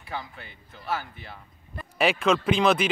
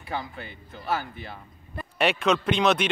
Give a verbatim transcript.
campetto, andiamo. Ecco il primo tiro